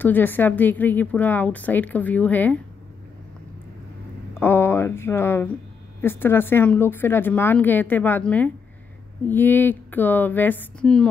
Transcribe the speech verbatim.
तो जैसे आप देख रहे हैं ये पूरा आउटसाइड का व्यू है। और इस तरह से हम लोग फिर अजमान गए थे बाद में। ये एक वेस्ट